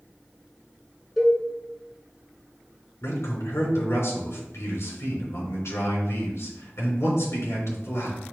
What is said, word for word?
Redcoat heard the rustle of Peter's feet among the dry leaves, and once began to flap